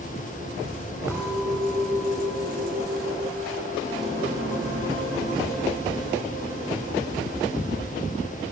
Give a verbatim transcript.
(no speech)